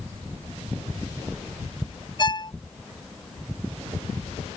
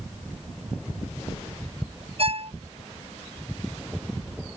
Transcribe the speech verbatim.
(no speech)